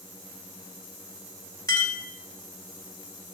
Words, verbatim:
(no speech)